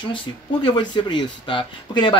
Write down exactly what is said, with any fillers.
um cinco. Por que eu vou dizer para isso, tá? Porque ele é